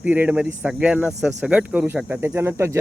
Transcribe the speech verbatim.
पिरियडमध्ये सगळ्यांना सरसगट करू शकता. त्याच्यानंतर